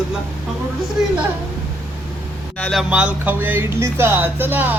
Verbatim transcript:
माल खाऊया इडलीचा. चला.